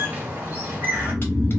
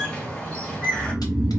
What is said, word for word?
(no speech)